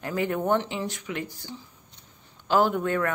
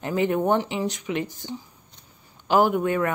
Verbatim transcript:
I made a one inch pleat all the way around.